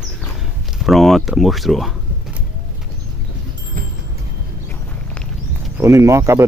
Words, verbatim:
Pronto, mostrou. O animal, a cabra